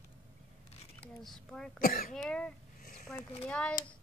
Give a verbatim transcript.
She has sparkly hair, sparkly eyes,